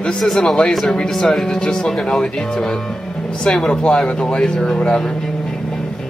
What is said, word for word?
This isn't a laser, we decided to just hook an L E D to it. Same would apply with the laser or whatever.